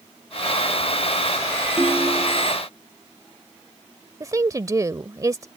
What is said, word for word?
The thing to do is